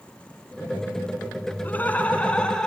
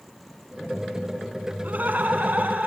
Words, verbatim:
(no speech)